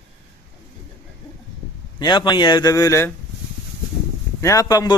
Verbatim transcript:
Ne yapan ya evde böyle? Ne yapan burada?